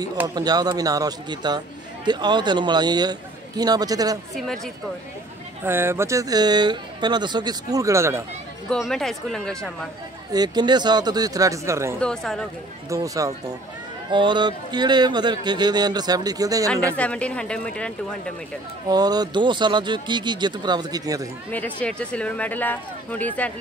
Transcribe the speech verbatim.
और पंजाब का भी नाम रोशन किया। तो आओ तेन मिलाइए, की नाम बच्चे तेरा? सिमरजीत कौर। बच्चे पहला दसो कि स्कूल केड़ा तेरा? गवर्नमेंट हाई स्कूल लंगर शामा। किन्ने साल तो तुम एथलैटिक्स कर रहे हैं? दो साल हो गए। दो साल तो। और किहड़े मतलब खेलते हैं? अंडर सैवनटी खेलते हैं? Under seventeen, hundred metre and two hundred metre. और दो साल की की जित प्राप्त की? मेरे स्टेट से सिल्वर मैडल है। हुण रिसेंटली